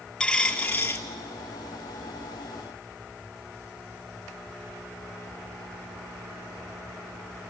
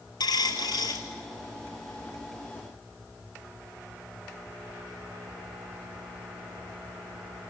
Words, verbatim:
(no speech)